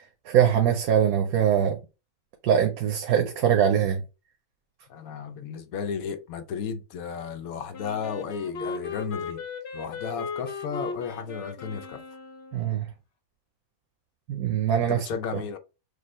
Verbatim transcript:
فيها حماس فعلا او فيها، لا انت تستحق تتفرج عليها يعني. انا بالنسبه لي مدريد آه، لوحدها، واي ريال مدريد لوحدها في كفه، واي حاجه تانية في كفه. مم. ما انا انت نفس بتشجع الكلام. مين؟